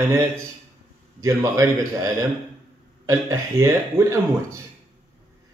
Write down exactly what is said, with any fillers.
قناة ديال مغاربة العالم، الأحياء والأموات.